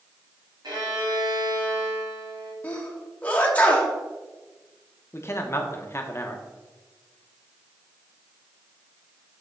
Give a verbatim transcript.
We cannot mount them in half an hour.